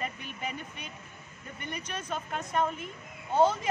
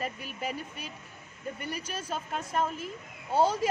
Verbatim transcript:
that will benefit the villagers of Kasauli, all the